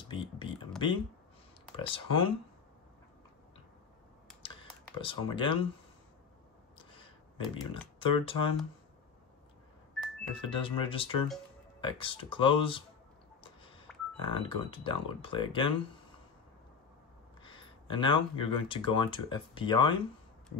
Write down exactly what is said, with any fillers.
B, B, and B. Press home. Press home again. Maybe even a third time. If it doesn't register. X to close. And going to download play again. And now you're going to go on to F B I.